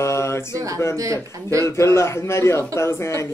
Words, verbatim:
친구들한테 별, 별로 할 말이 없다고 생각하니